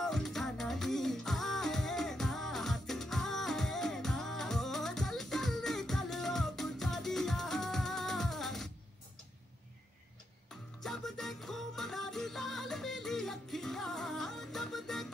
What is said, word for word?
उलझाना जी आए ना हाथ आए ना ओ चल चल रे चल ओ पुजारिया जब देखो मनाली लाल मिली अखियां जब देखो